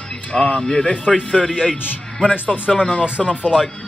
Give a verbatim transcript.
Um, yeah, they're three thirty each. When they stop selling them, I'll sell them for like